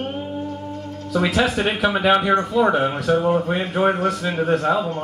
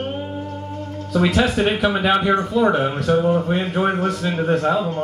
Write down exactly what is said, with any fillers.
So we tested it coming down here to Florida, and we said, well, if we enjoyed listening to this album,